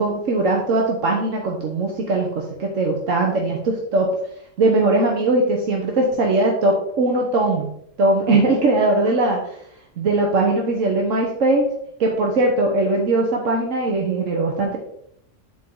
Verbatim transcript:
figurabas toda tu página con tu música, las cosas que te gustaban, tenías tus tops de mejores amigos y te, siempre te salía de top uno Tom. Tom era el creador de la, de la página oficial de MySpace, que por cierto, él vendió esa página y generó bastante